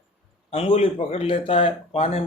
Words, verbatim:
अंगुली पकड़ लेता है, पानी